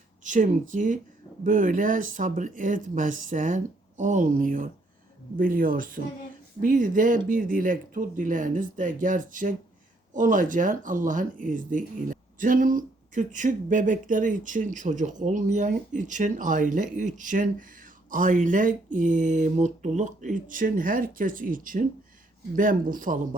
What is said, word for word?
Çünkü böyle sabır etmezsen olmuyor. Biliyorsun. Evet. Bir de bir dilek tut, dileğiniz de gerçek olacak Allah'ın izniyle. Canım, küçük bebekleri için, çocuk olmayan için, aile için, aile e, mutluluk için, herkes için ben bu falı